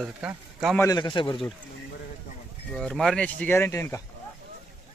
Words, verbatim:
का काम आलेलं कसं आहे बरं जोड? बरं मारण्याची गॅरंटी आहे का?